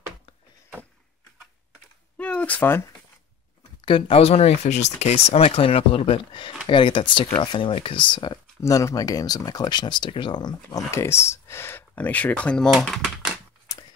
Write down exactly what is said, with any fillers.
Yeah, it looks fine. Good. I was wondering if it was just the case. I might clean it up a little bit. I gotta get that sticker off anyway, because uh, none of my games in my collection have stickers on them on the case. I make sure to clean them all.